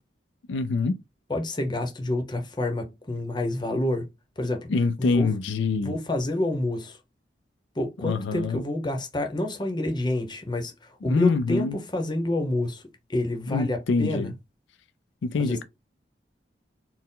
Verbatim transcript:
Uhum. Pode ser gasto de outra forma com mais valor? Por exemplo, vou, vou Entendi. fazer o almoço. Pô, quanto tempo que eu Aham. vou gastar, não só ingrediente, mas o meu tempo Uhum. fazendo o almoço, ele vale a Entendi. pena? Às Entendi. vezes.